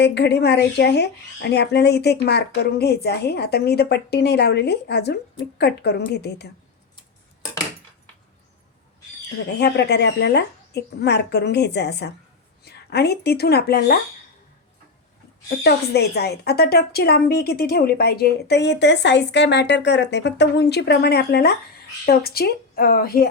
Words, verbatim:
एक घडी मारायची आहे आणि आपल्याला इथे एक मार्क करून घ्यायचा आहे. आता मी इथं पट्टी नाही लावलेली, अजून मी कट करून घेते. इथं बघा ह्या प्रकारे आपल्याला एक मार्क करून घ्यायचा असा आणि तिथून आपल्याला टक्स द्यायचा आहे. आता टक्सची लांबी किती ठेवली पाहिजे तर इथं साईज काय मॅटर करत नाही, फक्त उंचीप्रमाणे आपल्याला टक्सची हे